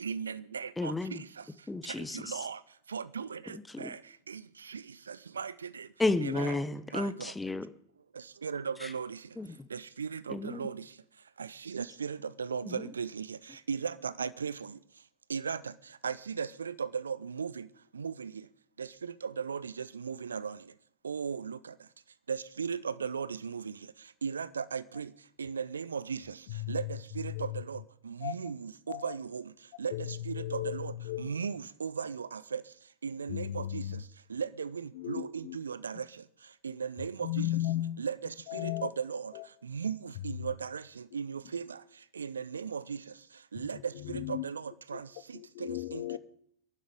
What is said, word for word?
in the name Amen. Of Jesus. In Jesus. Thank you, Lord, for doing it there in Jesus' mighty name. Amen. Thank you. The Spirit of the Lord is here. The Spirit of Amen. The Lord is here. I see the Spirit of the Lord very greatly here. Irata, I pray for you. Irata, I see the Spirit of the Lord moving, moving here. The Spirit of the Lord is just moving around here. Oh, look at that. The Spirit of the Lord is moving here. Irata, I pray in the name of Jesus. Let the Spirit of the Lord move over your home. Let the Spirit of the Lord move over your affairs. In the name of Jesus, let the wind blow into your direction. In the name of Jesus, let the Spirit of the Lord move in your direction, in your favor. In the name of Jesus, let the Spirit of the Lord transit things into